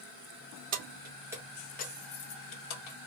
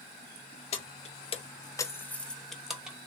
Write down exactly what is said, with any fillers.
(no speech)